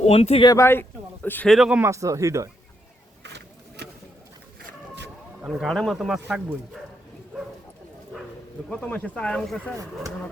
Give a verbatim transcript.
On থেকে ভাই সেই রকম মাছ তো হিট হয়, গাড়ের মতো মাছ থাকবোই। কত মাসে চায় আমার কাছে